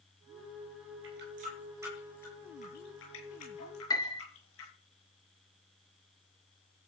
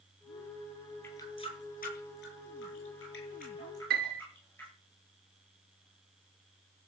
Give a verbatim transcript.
(no speech)